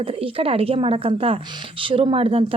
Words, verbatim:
ಈ ಕಡೆ ಅಡುಗೆ ಮಾಡೋಕ್ಕಂತ ಶುರು ಮಾಡಿದಂಥ